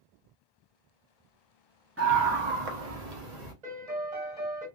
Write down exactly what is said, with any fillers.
(no speech)